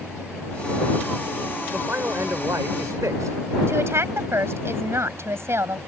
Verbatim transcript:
The final end of life is fixed. To attack the first is not to assail the